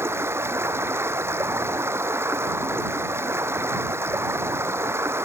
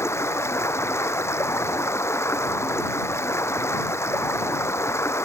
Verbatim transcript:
(no speech)